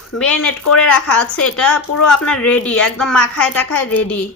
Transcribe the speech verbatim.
Marinate করে রাখা আছে, এটা পুরো আপনার রেডি, একদম মাখায় টাখায় রেডি।